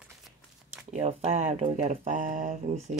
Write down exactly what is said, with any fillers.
Yeah, five. Then we got a five. Let me see.